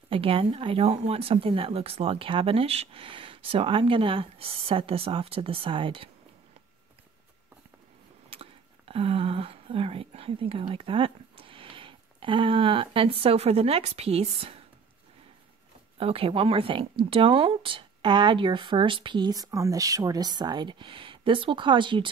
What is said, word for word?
Again, I don't want something that looks log cabinish, so I'm going to set this off to the side. Uh, all right, I think I like that. Uh, and so for the next piece, okay, one more thing. Don't add your first piece on the shortest side. This will cause you